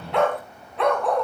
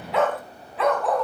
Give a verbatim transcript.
(no speech)